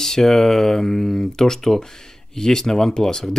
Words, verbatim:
то, что есть на OnePlus.